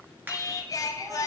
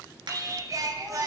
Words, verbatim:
(no speech)